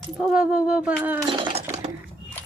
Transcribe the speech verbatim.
বাবা বাবা বাবা